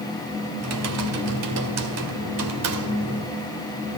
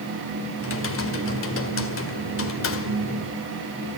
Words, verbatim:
(no speech)